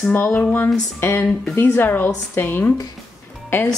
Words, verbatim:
smaller ones, and these are all staying. As